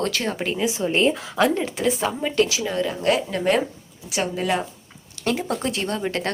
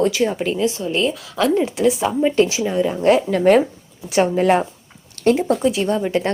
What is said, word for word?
போச்சு அப்படின்னு சொல்லி அந்த இடத்துல செம்ம டென்ஷன் ஆகுறாங்க நம்ம சவுந்தலா. இந்த பக்கம் ஜீவா விட்டு தான்